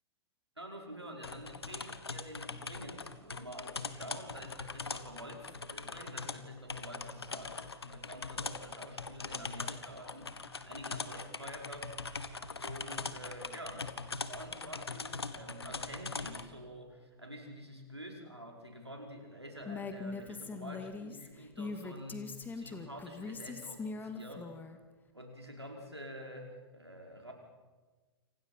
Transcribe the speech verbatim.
Não, no filme Finlândia, já tem que ia ter que ir uma musical, das questões automóveis, das questões automóveis passadas, mas não tanto musical, não tem nada musical, aí ninguém sabe, vai atrás do, ja, ein bisschen dieses Bösartige, vor allem die, ist Magnificent ladies, you've reduced him to a greasy smear on the floor. Und diese ganze